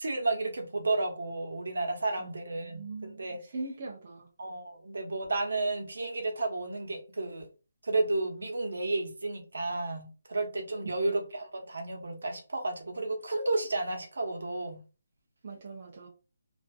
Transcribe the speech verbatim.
막 이렇게 보더라고, 우리나라 사람들은. 음, 근데 신기하다. 어 근데 뭐 나는 비행기를 타고 오는 게 그 그래도 미국 내에 있으니까 그럴 때 좀 여유롭게 한번 다녀볼까 싶어가지고. 그리고 큰 도시잖아, 시카고도. 맞아, 맞아.